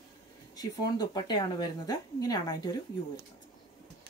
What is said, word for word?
Chiffon ദുപ്പട്ടയാണ് വരുന്നത്. ഇങ്ങനെയാണ് അതിൻ്റെ ഒരു വ്യൂ വരുന്നത്.